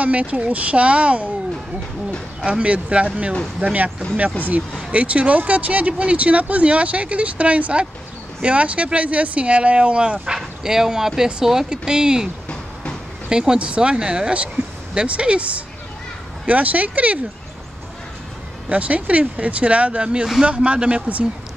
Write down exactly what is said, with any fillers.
Realmente o chão, o, o, a medra do meu, da minha, do minha cozinha. Ele tirou o que eu tinha de bonitinho na cozinha. Eu achei aquele estranho, sabe? Eu acho que é pra dizer assim, ela é uma, é uma pessoa que tem, tem condições, né? Eu acho que deve ser isso. Eu achei incrível. Eu achei incrível ele tirar do meu, do meu armário da minha cozinha.